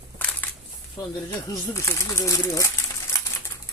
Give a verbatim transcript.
Son derece hızlı bir şekilde döndürüyor.